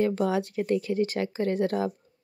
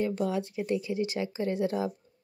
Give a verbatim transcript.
ये बाज के देखे जी, चेक करे जरा आप।